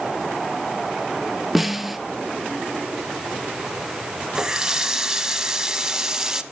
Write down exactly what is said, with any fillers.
(no speech)